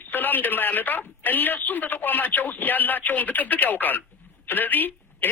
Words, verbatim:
ሰላም እንደማያመጣ እነሱም በተቋማቸው ውስጥ ያላቸውን ብጥብጥ ያውቃሉ ስለዚህ